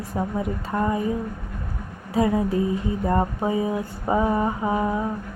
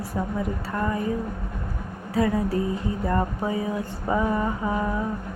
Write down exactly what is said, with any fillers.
समर्थाय धनदेहि दापय स्वाहा।